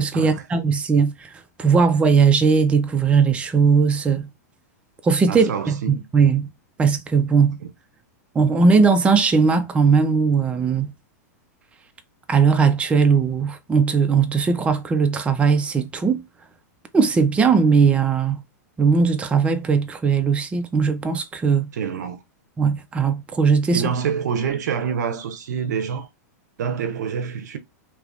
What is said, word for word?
Parce qu'il y a Ah, ça aussi, hein. Pouvoir voyager, découvrir les choses, euh, ah, profiter de ça la aussi. vie, oui. Parce que bon, on, on est dans un schéma quand même où, euh, à l'heure actuelle, où on te, on te fait croire que le travail, c'est tout. Bon, c'est bien, mais euh, le monde du travail peut être cruel aussi. Donc, je pense que, Tellement. ouais, à projeter Et son... dans ces projets, tu arrives à associer des gens dans tes projets futurs.